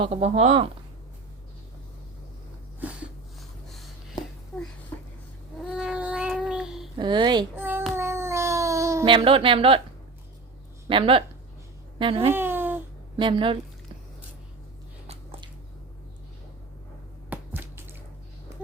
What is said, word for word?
กับบ่ห้องเฮ้ยแมมโดดแมมโดดแมมโดดแมมไหมแมมโดด